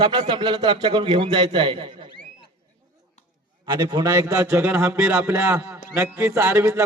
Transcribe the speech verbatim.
सामना संपल्यानंतर आमच्याकडून घेऊन जायचं आहे. आणि पुन्हा एकदा जगन हंबीर आपल्या नक्कीच अरविंद